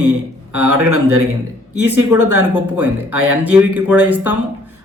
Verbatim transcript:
అడగడం జరిగింది. ఈసీ కూడా దానికి ఒప్పుకుంది. ఆ ఎన్జీవీకి కూడా ఇస్తాము,